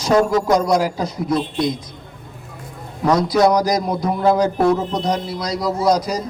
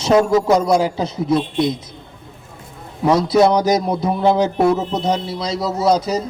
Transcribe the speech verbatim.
উৎসর্গ করবার একটা সুযোগ পেয়েছি। মঞ্চে আমাদের মধ্যমগ্রামের পৌরপ্রধান নিমাইবাবু আছেন,